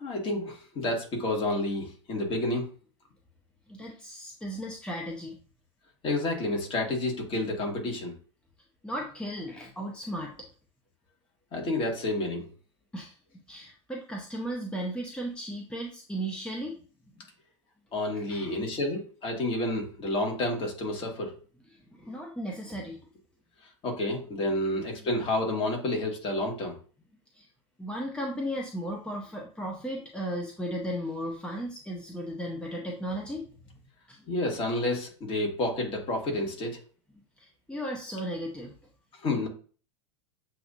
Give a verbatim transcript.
I think that's because only in the beginning. That's business strategy. Exactly, my strategy is to kill the competition. Not kill, outsmart. I think that's the meaning. But customers benefits from cheap rates initially. Only initially, I think even the long term customers suffer. Not necessary. Okay, then explain how the monopoly helps the long term. One company has more prof- profit uh, is greater than more funds is greater than better technology. Yes, unless they pocket the profit instead. You are so negative.